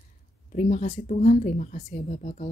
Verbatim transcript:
Terima kasih Tuhan, terima kasih ya Bapak kalau